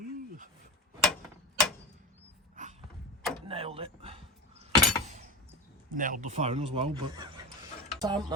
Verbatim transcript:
Nailed it. Nailed the phone as well, but...